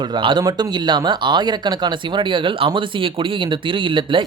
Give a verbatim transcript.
சொல்றாங்க. அது மட்டும் இல்லாம ஆயிரக்கணக்கான சிவனடியார்கள் அமுது செய்யக்கூடிய இந்த திரு இல்லத்துல